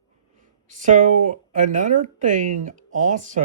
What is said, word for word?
So another thing also